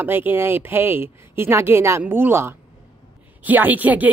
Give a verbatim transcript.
Not making any pay. He's not getting that moolah. Yeah, he can't get